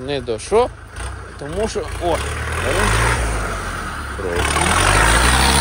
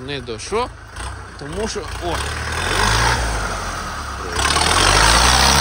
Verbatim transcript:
Не до що, тому що... О,